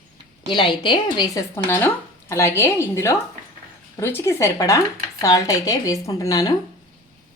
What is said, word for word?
ఇలా అయితే వేసేసుకున్నాను. అలాగే ఇందులో రుచికి సరిపడా సాల్ట్ అయితే వేసుకుంటున్నాను.